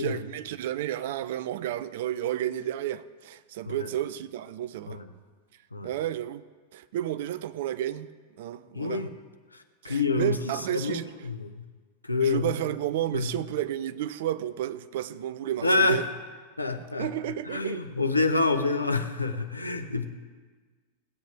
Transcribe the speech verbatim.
Il y a un mec qui jamais rien a vraiment regardé- re- regagné derrière. Ça peut être ça aussi, t'as raison, c'est vrai. Ah ouais, j'avoue. Mais bon, déjà, tant qu'on la gagne, hein, Oui, voilà. oui. Puis euh, Même après, si je, savoir que, je veux pas faire le gourmand, mais si on peut la gagner deux fois pour pas, passer devant vous les Marseillais. on verra, on verra.